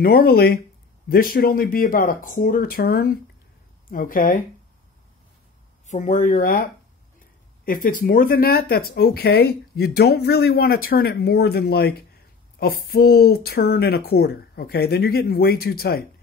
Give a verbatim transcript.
Normally, this should only be about a quarter turn, okay, from where you're at. If it's more than that, that's okay. You don't really want to turn it more than like a full turn and a quarter, okay? Then you're getting way too tight.